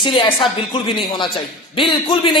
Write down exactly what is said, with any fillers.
इसलिए ऐसा बिल्कुल भी नहीं होना चाहिए, बिल्कुल भी नहीं।